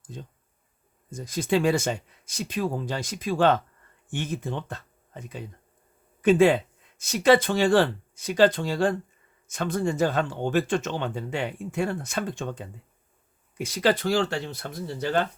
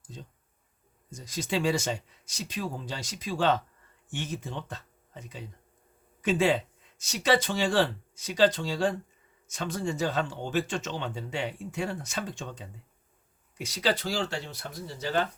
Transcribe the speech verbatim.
그죠? 그래서 시스템 에러사이 씨피유 공장 씨피유가 이익이 더 높다. 아직까지는. 근데 시가총액은 시가총액은 삼성전자가 한 오백조 조금 안 되는데 인텔은 삼백조밖에 안 돼. 시가총액으로 따지면 삼성전자가